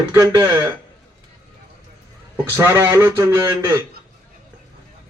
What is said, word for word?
ఎందుకంటే ఒకసారి ఆలోచన చేయండి,